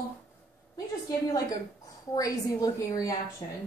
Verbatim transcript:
Let me just give you like a crazy looking reaction.